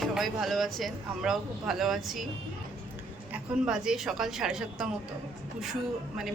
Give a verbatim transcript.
সবাই ভালো আছেন, আমরাও খুব ভালো আছি। এখন বাজে সকাল সাড়ে সাতটা মতো। পুষু মানে